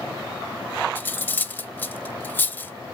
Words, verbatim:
(no speech)